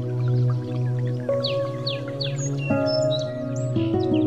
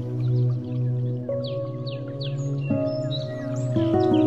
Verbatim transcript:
(no speech)